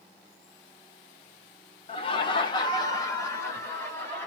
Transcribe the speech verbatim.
(no speech)